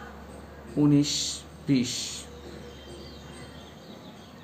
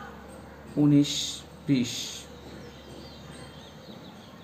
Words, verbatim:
উনিশ বিশ।